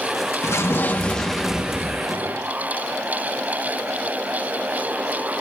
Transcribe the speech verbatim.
(no speech)